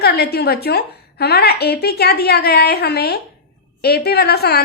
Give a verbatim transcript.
कर लेती हूँ बच्चों। हमारा एपी क्या दिया गया है, हमें एपी वाला समान